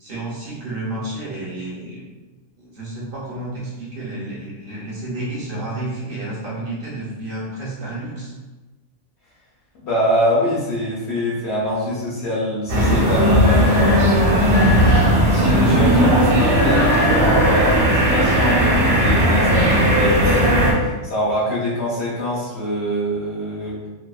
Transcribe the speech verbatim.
C'est aussi que le marché est, je ne sais pas comment t'expliquer, les, les, les- les C D I se raréfient et la stabilité devient presque un luxe. Bah oui, c'est c'est- c'est un marché social, sociétal maintenant. Si, si les gens commencent à bien vivre avec l'inflation et l'instabilité, ça aura que des conséquences euh,